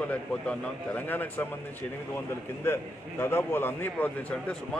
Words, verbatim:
లేకపోతా ఉన్నాం. తెలంగాణకు సంబంధించి ఎనిమిది వందల కింద దాదాపు వాళ్ళు అన్ని ప్రాజెక్ట్స్ అంటే సుమారు